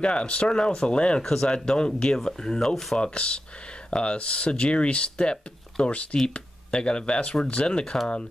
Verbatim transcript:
I'm starting out with a land because I don't give no fucks. Uh, Sejiri Steppe, or Steep. I got a Vastward Zendikon,